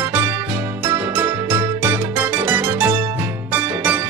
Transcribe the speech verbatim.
(no speech)